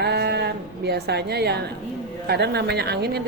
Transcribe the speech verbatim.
Biasanya ya kadang namanya angin kan